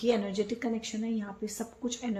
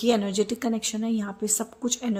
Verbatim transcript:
कि energetic connection है, यहाँ पे सब कुछ एनर्जी